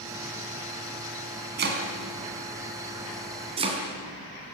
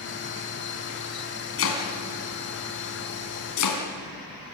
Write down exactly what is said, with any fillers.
(no speech)